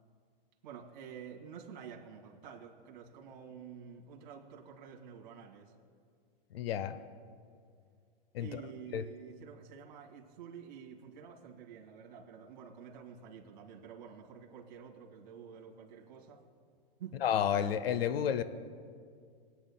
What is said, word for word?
Bueno, eh, no es una I A como tal, yo creo, es como un, un traductor con redes neuronales. Ya. Entonces, Y hicieron, se llama Itzuli y funciona bastante bien, la verdad, pero bueno, comete algún fallito también, pero bueno, mejor que cualquier otro, que el de Google o cualquier cosa. no, el de, el de Google